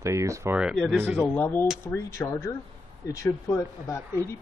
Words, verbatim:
they use for it. Yeah, this Maybe. is a level three charger. It should put about eighty